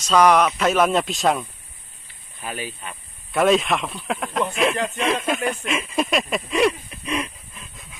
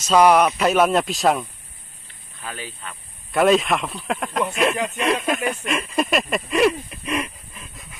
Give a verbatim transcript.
Sa Thailandnya pisang. Kalehap. Kalehap. Bahasa Asia ada kalese.